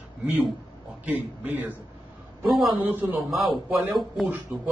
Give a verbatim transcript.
mil, ok? Beleza. Para um anúncio normal, qual é o custo?